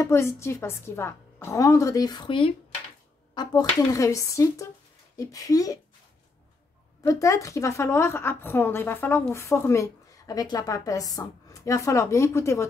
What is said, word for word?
positif parce qu'il va rendre des fruits, apporter une réussite. Et puis, peut-être qu'il va falloir apprendre, il va falloir vous former avec la papesse. Il va falloir bien écouter votre